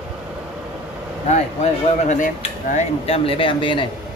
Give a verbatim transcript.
Đây, quay quay màn hình em. Đấy, một trăm lẻ ba am pe này.